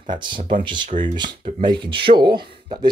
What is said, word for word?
That's a bunch of screws, but making sure that this